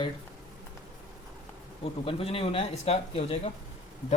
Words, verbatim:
O two confusion नहीं होना है, इसका क्या हो जाएगा